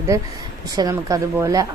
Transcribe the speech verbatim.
പക്ഷെ നമുക്കതുപോലെ